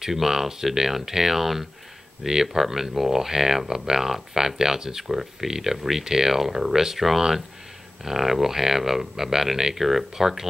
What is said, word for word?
two miles to downtown. The apartment will have about five thousand square feet of retail or restaurant. Uh, we'll have a, about an acre of parkland.